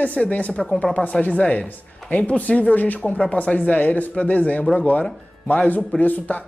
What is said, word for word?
antecedência para comprar passagens aéreas. É impossível a gente comprar passagens aéreas para dezembro agora, mas o preço está